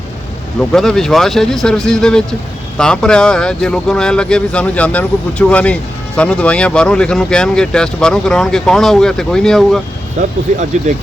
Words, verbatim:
ਲੋਕਾਂ ਦਾ ਵਿਸ਼ਵਾਸ ਹੈ ਜੀ ਸਰਵਿਸਿਜ਼ ਦੇ ਵਿੱਚ, ਤਾਂ ਭਰਿਆ ਹੋਇਆ ਹੈ। ਜੇ ਲੋਕਾਂ ਨੂੰ ਐਂ ਲੱਗੇ ਵੀ ਸਾਨੂੰ ਜਾਂਦਿਆਂ ਨੂੰ ਕੋਈ ਪੁੱਛੂਗਾ ਨਹੀਂ, ਸਾਨੂੰ ਦਵਾਈਆਂ ਬਾਹਰੋਂ ਲਿਖਣ ਨੂੰ ਕਹਿਣਗੇ, ਟੈਸਟ ਬਾਹਰੋਂ ਕਰਾਉਣਗੇ, ਕੌਣ ਆਊਗਾ ਇੱਥੇ? ਕੋਈ ਨਹੀਂ ਆਊਗਾ। ਸਰ ਤੁਸੀਂ ਅੱਜ ਦੇਖ